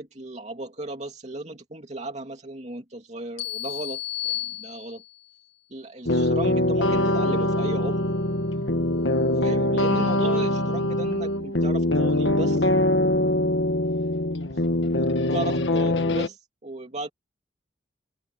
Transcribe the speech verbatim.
العباقرة، بس لازم تكون بتلعبها مثلا وانت صغير، وده غلط يعني، ده غلط. الشطرنج انت ممكن تتعلمه في اي عمر، فاهم؟ لان موضوع الشطرنج ده انك بتعرف قوانين بس، بتعرف قوانين بس وبعد